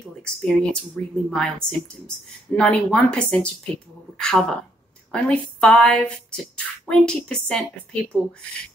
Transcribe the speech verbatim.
people experience really mild symptoms. ninety-one percent of people will recover. Only five to twenty percent of people